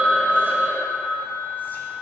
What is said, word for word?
(no speech)